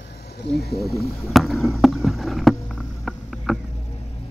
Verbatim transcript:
真说真是。